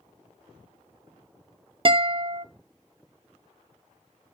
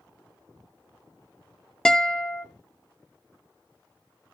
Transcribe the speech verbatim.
(no speech)